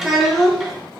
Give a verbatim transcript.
Halo.